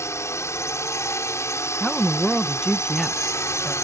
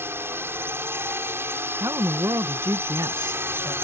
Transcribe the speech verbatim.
How in the world did you guess that